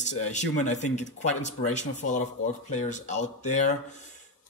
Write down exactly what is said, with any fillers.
uh, human, I think it's quite inspirational for a lot of orc players out there.